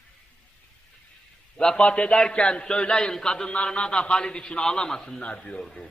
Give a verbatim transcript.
Vefat ederken söyleyin kadınlarına da Halid için ağlamasınlar diyordu.